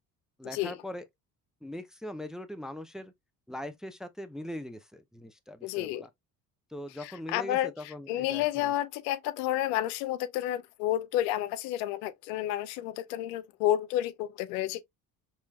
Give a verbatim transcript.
লেখার জি। পরে maximum majority মানুষের লাইফের সাথে মিলেই গেছে জিনিসটা, জি। বিষয়গুলা। তো যখন মিলে আবার গেছে তখন এটা মিলে হ্যাঁ। যাওয়ার থেকে একটা ধরনের মানুষের মতো এক ধরনের ঘোর তৈরি আমার কাছে যেটা মনে হয় এক ধরনের মানুষের মতো এক ধরনের ঘোর তৈরি করতে পেরেছি।